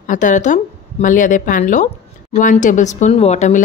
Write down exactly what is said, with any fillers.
ఆ తర్వాత మళ్ళీ అదే ప్యాన్లో one table spoon water melon